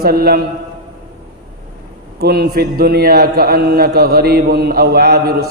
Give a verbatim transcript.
وسلم كن في الدنيا كأنك غريب أو عابر